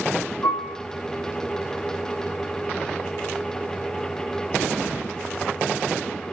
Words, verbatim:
(no speech)